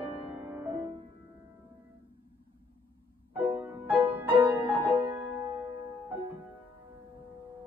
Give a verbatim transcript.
(no speech)